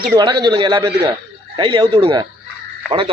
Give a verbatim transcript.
வணக்கம் சொல்லுங்க எல்லா பேத்துக்கும் கையில அவுத்து விடுங்க. வணக்கம்.